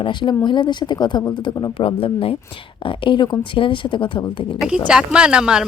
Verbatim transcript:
আসলে মহিলাদের সাথে কথা বলতে তো কোনো প্রবলেম নাই, এইরকম ছেলেদের সাথে কথা বলতে গেলে কি চাকমা না মার